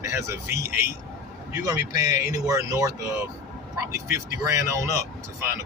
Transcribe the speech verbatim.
that has a V eight, you're gonna be paying anywhere north of probably fifty grand on up to find a